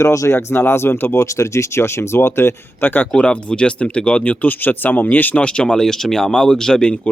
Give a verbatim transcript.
Drożej jak znalazłem to było czterdzieści osiem złotych. Taka kura w dwudziestym tygodniu, tuż przed samą nieśnością, ale jeszcze miała mały grzebień.